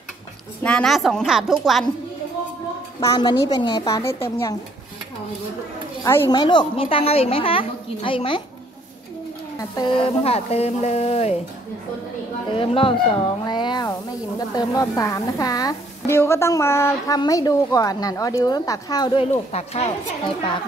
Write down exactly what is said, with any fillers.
นานาสองถาดทุกวันบานวันนี้เป็นไงปลาได้เต็มยังเอาอีกไหมลูกมีตังเอาอีกไหมคะเอาอีกไหมเติมค่ะเติมเลยเติมรอบสองแล้วแม่หญิงก็เติมรอบสามนะคะดิวก็ต้องมาทำให้ดูก่อนนั่นออดิวต้องตักข้าวด้วยลูกตักข้าวใส่ปาก